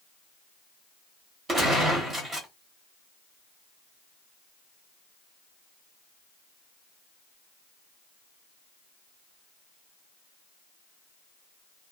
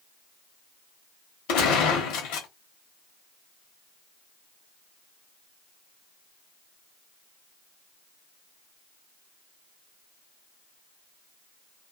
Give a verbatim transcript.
(no speech)